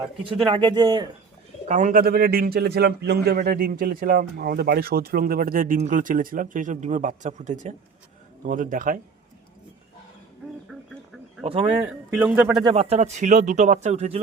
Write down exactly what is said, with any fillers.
কিছুদিন আগে যে কামানকাতে পেটে ডিম চেলেছিলাম, পিলংদে পেটে ডিম চেলেছিলাম, আমাদের বাড়ির সহজ পিলংদে পেটে যে ডিমগুলো চেলেছিলাম সেই সব ডিমের বাচ্চা ফুটেছে, তোমাদের দেখায়। প্রথমে পিলংদে পেটে যে বাচ্চাটা ছিল দুটো বাচ্চা উঠেছিল,